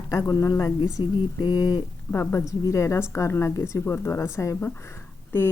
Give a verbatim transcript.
ਆਟਾ ਗੁੰਨਣ ਲੱਗ ਗਈ ਸੀਗੀ ਤੇ ਬਾਬਾ ਜੀ ਵੀ ਰਹਿਰਾਸ ਕਰਨ ਲੱਗੇ ਸੀ ਗੁਰਦੁਆਰਾ ਸਾਹਿਬ। ਤੇ